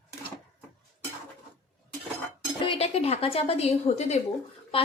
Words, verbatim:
তো এটাকে ঢাকা চাপা দিয়ে হতে দেব